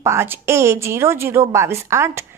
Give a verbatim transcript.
પાંચ એ zero zero બાવીસ આઠ